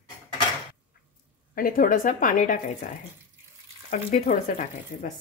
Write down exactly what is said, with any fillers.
आणि थोडंसं पाणी टाकायचं आहे, अगदी थोडंसं टाकायचं बस.